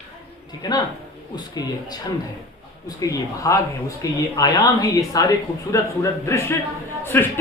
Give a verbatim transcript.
ठीक है ना, उसके ये छंद है, उसके ये भाग है, उसके ये आयाम है, ये सारे खूबसूरत सूरत दृश्य सृष्टि